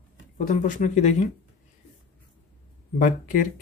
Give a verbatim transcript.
প্রথম প্রশ্ন কি দেখি, বাক্যের